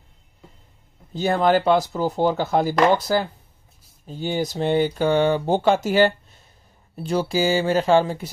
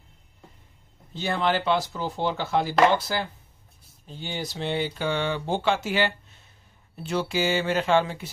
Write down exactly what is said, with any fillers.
ये हमारे pass pro four का खाली बॉक्स है। ये इसमें एक बुक आती है जो कि मेरे ख्याल में किसी